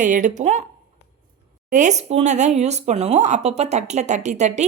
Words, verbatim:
எடுப்போம். ஒரே ஸ்பூனை தான் யூஸ் பண்ணுவோம். அப்பப்போ தட்டில் தட்டி தட்டி